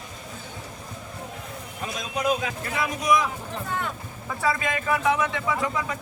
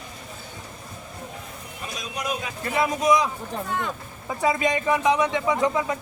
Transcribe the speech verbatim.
કેટલા મૂકવો? પચાસ રૂપિયા એકાવન બાવન ત્રેપન ચોપન